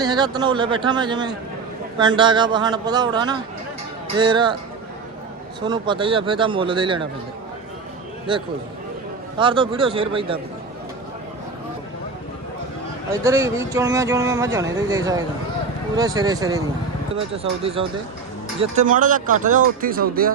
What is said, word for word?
ਹੈਗਾ ਧਨੌਲੇ ਬੈਠਾ ਮੈਂ, ਜਿਵੇਂ ਪਿੰਡ ਹੈਗਾ ਬਹਾਨ ਭਦੌੜ ਨਾ, ਫਿਰ ਤੁਹਾਨੂੰ ਪਤਾ ਹੀ ਆ, ਫਿਰ ਤਾਂ ਮੁੱਲ ਦੇ ਲੈਣਾ ਪੈਂਦਾ। ਦੇਖੋ ਜੀ, ਕਰ ਦੋ ਵੀਡੀਓ ਸ਼ੇਅਰ ਬਾਈ ਦੱਬ। ਇੱਧਰ ਹੀ ਵੀ ਚੁਣਵੀਆਂ ਚੁਣਵੀਆਂ ਮੱਝਾਂ ਨੇ, ਤੁਸੀਂ ਦੇਖ ਸਕਦੇ ਪੂਰੇ ਸਿਰੇ ਸਿਰੇ ਦੀਆਂ। ਵਿੱਚ ਸੌਦੇ ਸੌਦੇ ਜਿੱਥੇ ਮਾੜਾ ਜਿਹਾ ਘੱਟ ਜਾ ਉੱਥੇ ਹੀ ਸੌਦੇ ਆ।